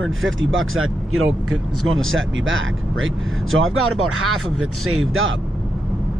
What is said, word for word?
fifty bucks that, you know, is going to set me back, right? So I've got about half of it saved up.